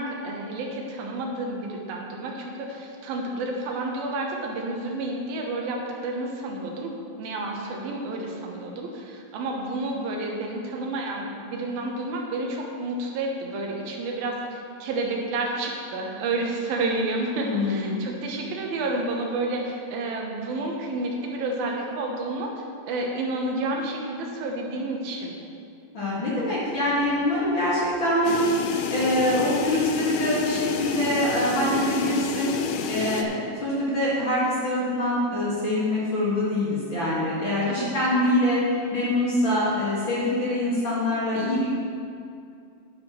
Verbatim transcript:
Eee, hele ki tanımadığın birinden duymak çünkü tanıdıkları falan diyorlardı da ben üzülmeyin diye rol yaptıklarını sanıyordum. Ne yalan söyleyeyim, öyle sanıyordum. Ama bunu, böyle, beni tanımayan birinden duymak beni çok mutlu etti. Böyle, içimde biraz kelebekler çıktı, öyle söyleyeyim. Hımm. Çok teşekkür ediyorum bana böyle, eee, bunun kıymetli bir özellik olduğunu, eee, inanacağım şekilde söylediğin için. Aaa, ne demek, yani, umarım gerçekten, eee, o kırıklığı bir şekilde, eee, halledebilirsin. Eee, sonuçta bir de herkes tarafından, ııı, sevilmek zorunda değiliz. Yani, eğer kişi kendiyle memnunsa, eee, sevdikleri insanlarla iyi